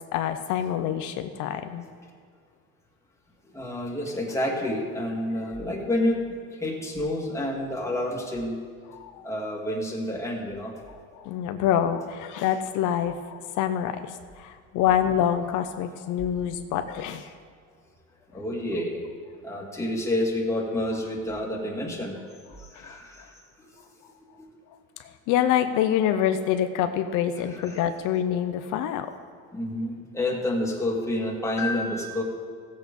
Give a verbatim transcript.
uh, simulation time. Uh, yes, exactly. And uh, like when you hit snooze and the alarm still uh, wins in the end, you know. Mm, Bro, that's life summarized. One long cosmic snooze button. Oh yeah. Uh, theory says we got merged with the other dimension. Yeah, like the universe did a copy paste and forgot to rename the file. Mm-hmm. Earth underscore final underscore